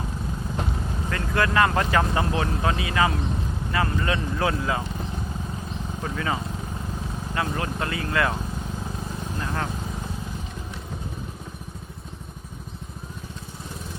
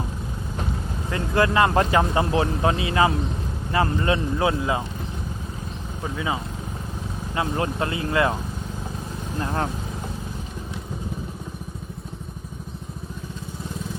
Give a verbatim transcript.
เป็นเขื่อนน้ำประจำตำบลตอนนี้น้ำน้ำล้นล้นแล้วคุณพี่น้องน้ำล้นตะลิงแล้วนะครับ